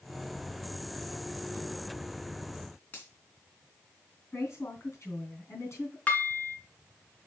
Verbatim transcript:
Grace walked with Julia, and the two...